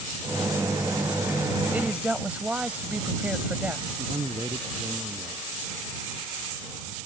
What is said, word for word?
It is doubtless wise to be prepared for death.